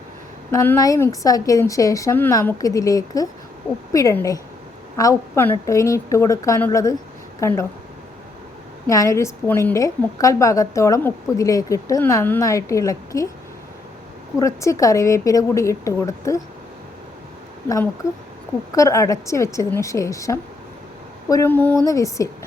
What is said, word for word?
നന്നായി മിക്സാക്കിയതിന് ശേഷം നമുക്കിതിലേക്ക് ഉപ്പിടണ്ടേ. ആ ഉപ്പാണ് കേട്ടോ ഇനി ഇട്ട് കൊടുക്കാനുള്ളത്. കണ്ടോ, ഞാനൊരു സ്പൂണിൻ്റെ മുക്കാൽ ഭാഗത്തോളം ഉപ്പ് ഇതിലേക്കിട്ട് നന്നായിട്ട് ഇളക്കി കുറച്ച് കറിവേപ്പില കൂടി ഇട്ട് കൊടുത്ത് നമുക്ക് കുക്കർ അടച്ച് വെച്ചതിന് ശേഷം ഒരു മൂന്ന് വിസിൽ